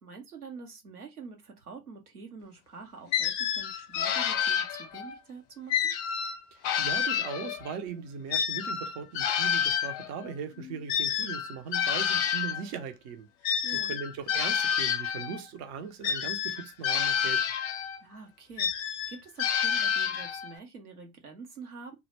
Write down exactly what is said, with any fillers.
Meinst du denn, dass Märchen mit vertrauten Motiven und Sprache auch helfen können, schwierige Themen zugänglicher zu machen? Ja, durchaus, weil eben diese Märchen mit den vertrauten Motiven und der Sprache dabei helfen, schwierige Themen zugänglich zu machen, weil sie Kindern Sicherheit geben. So Ja. können nämlich auch ernste Themen wie Verlust oder Angst in einem ganz geschützten Rahmen erzählt werden. Ah, okay. Gibt es auch Themen, bei denen selbst Märchen ihre Grenzen haben?